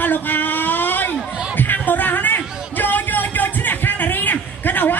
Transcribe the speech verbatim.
ลูกเอ้ยข้างโบราณนะโยโยโยชื่อข้างไหนนะก็แต่ว่า